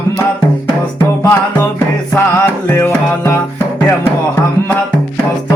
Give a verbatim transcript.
মোহাম্মদ মোস্তফা নবী সাল্লেওয়ালা এ মোহাম্মদ